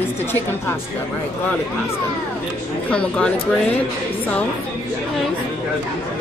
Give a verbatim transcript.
It's the chicken pasta, right? Garlic pasta. Come with garlic bread, salt, okay.